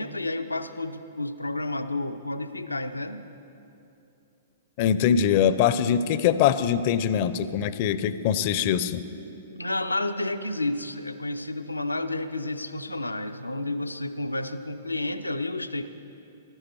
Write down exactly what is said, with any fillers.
e aí eu passo para os programadores qualificar, entende? Entendi. A parte de... O que é a parte de entendimento? Como é que, que consiste isso? A análise de requisitos, é conhecido como análise de requisitos funcionais, onde você conversa com o cliente ali, o